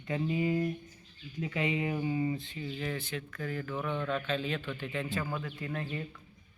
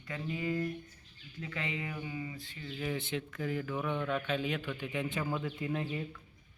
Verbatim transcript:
त्यांनी इथले काही जे शेतकरी ढोरं राखायला येत होते त्यांच्या मदतीनं हे